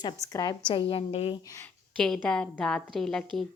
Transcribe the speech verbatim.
Subscribe చేయండి. కేదార్ దాత్రీలకి